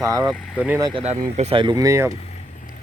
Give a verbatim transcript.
ขาครับตัวนี้น่าจะดันไปใส่หลุมนี้ครับ